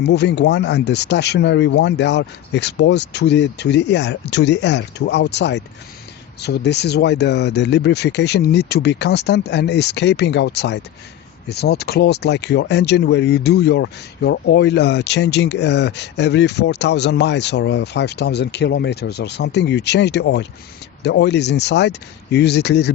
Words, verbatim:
moving one and the stationary one, they are exposed to the to the air to the air to outside. So this is why the the lubrication need to be constant and escaping outside. It's not closed like your engine, where you do your your oil uh, changing uh, every four thousand miles or uh, five thousand kilometers or something. You change the oil. The oil is inside. You use it a little